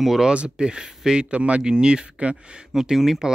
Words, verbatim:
amorosa, perfeita, magnífica, não tenho nem palavras.